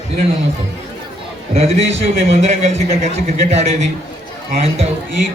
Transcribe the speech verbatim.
రజనీష్ మేమందరం కలిసి ఇక్కడికి వచ్చి క్రికెట్ ఆడేది. అంత ఈ